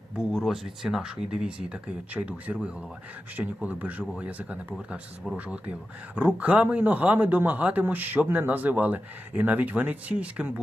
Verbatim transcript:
Був у розвідці нашої дивізії такий от чайдух Зірвиголова, що ніколи без живого язика не повертався з ворожого тилу. Руками і ногами домагатиму, щоб не називали. І навіть венеційським